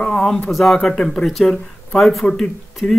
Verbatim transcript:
आम फ़ज़ा का टेम्परेचर पाँच सौ तैंतालीस